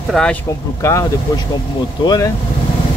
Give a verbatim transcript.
Traz, compra o carro, depois compra o motor, né?